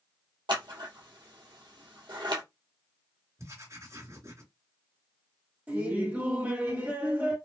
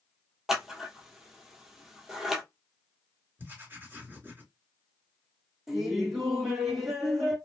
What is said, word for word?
(no speech)